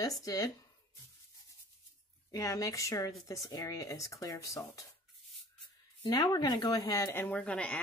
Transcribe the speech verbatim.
just did. Yeah, make sure that this area is clear of salt. Now we're going to go ahead and we're going to add